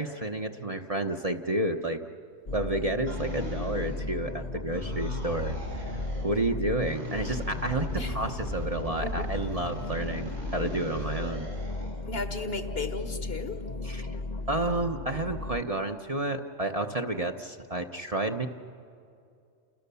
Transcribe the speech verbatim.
Explaining it to my friends, it's like, "Dude, like, a baguette is like a dollar or two at the grocery store. What are you doing?" And it's just I I like the process of it a lot. I I love learning how to do it on my own. Now, do you make bagels too? Um, I haven't quite got into it. I outside of baguettes, I tried making